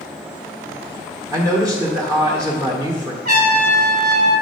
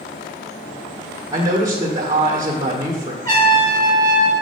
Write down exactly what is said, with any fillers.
I noticed that the eyes of my new friend